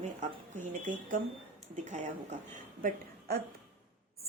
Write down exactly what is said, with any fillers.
में आपको कहीं ना कहीं कम दिखाया होगा, बट अब